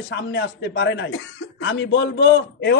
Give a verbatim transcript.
সামনে আসতে পারে নাই। আমি বলবো